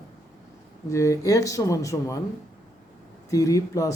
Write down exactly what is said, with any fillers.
যে এক্স সমান সমান থ্রি প্লাস